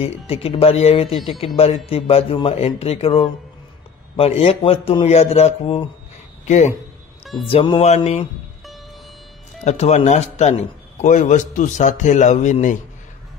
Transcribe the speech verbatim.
Ticket બારી આવી હતી, ટિકિટ બારીથી બાજુમાં એન્ટ્રી કરો. પણ એક વસ્તુનું યાદ રાખવું કે જમવાની અથવા નાસ્તાની કોઈ વસ્તુ સાથે લાવવી નહીં.